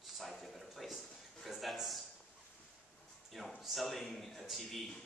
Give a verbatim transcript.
society a better place. Because that's, you know, selling a T V